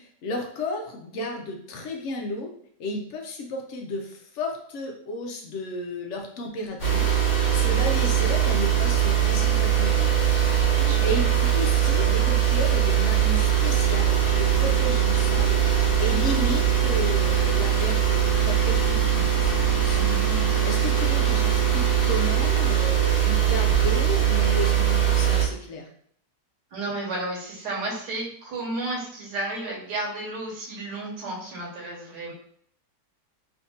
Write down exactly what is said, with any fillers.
Leur corps garde très bien l'eau et ils peuvent supporter de fortes hausses de leur température. Cela les aide à ne pas se déshydrater. Et ils font aussi des coquillettes et des marines spéciales qui les protègent du sang et limitent la perte de protéines. Est-ce que tu veux que j'explique comment une carte d'eau ou est-ce que ça c'est clair? Non, mais voilà, mais c'est ça. Moi, c'est comment est-ce qu'ils arrivent à garder l'eau aussi longtemps qui m'intéresse vraiment.